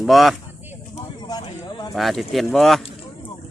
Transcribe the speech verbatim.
บ่ปลาที่เตียนบ่